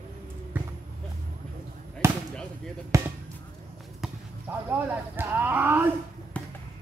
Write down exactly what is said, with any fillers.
Trời ơi là trời.